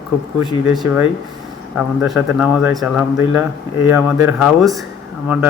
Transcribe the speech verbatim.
খুব খুশি দেশে ভাই আমাদের সাথে নামাজ আইছে আলহামদুলিল্লাহ। এই আমাদের হাউস, আমরা